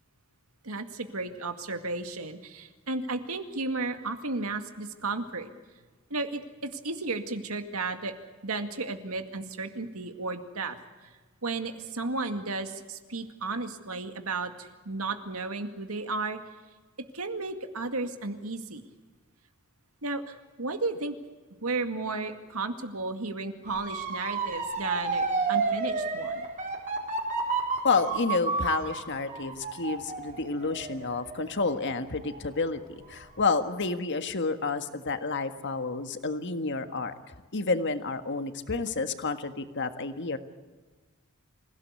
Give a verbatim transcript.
That's a great observation. And I think humor often masks discomfort. You know, it, it's easier to joke that than to admit uncertainty or death. When someone does speak honestly about not knowing who they are, it can make others uneasy. Now, why do you think we're more comfortable hearing polished narratives than unfinished ones? Well, you know, polished narratives gives the illusion of control and predictability. Well, they reassure us that life follows a linear arc, even when our own experiences contradict that idea.